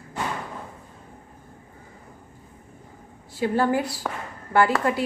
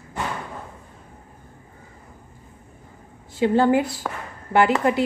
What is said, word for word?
शिमला मिर्च बारीक कटी